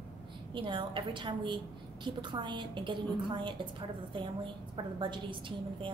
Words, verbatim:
You know, every time we keep a client and get a new mm-hmm. client, it's part of the family, it's part of the Budgeties team and family.